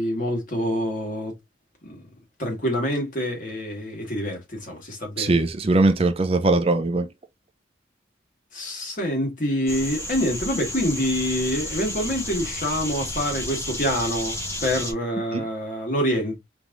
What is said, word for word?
molto tranquillamente e, e ti diverti, insomma, si sta bene. Sì, sì, sicuramente qualcosa da fare la trovi poi. Senti, e niente, vabbè, quindi eventualmente riusciamo a fare questo piano per Mm. eh, l'Oriente.